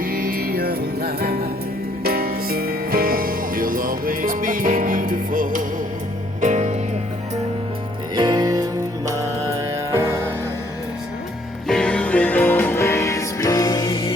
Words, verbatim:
realize you'll always be beautiful in my eyes. You will